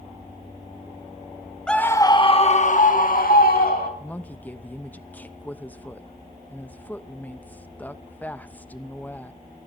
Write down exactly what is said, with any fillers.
The monkey gave the image a kick with his foot, and his foot remained stuck fast in the wax.